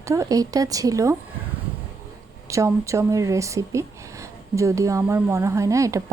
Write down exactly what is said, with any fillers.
তো এটা ছিল চমচমের রেসিপি, যদিও আমার মনে হয় না এটা